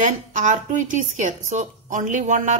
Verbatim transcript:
Then R two it is here. So only one R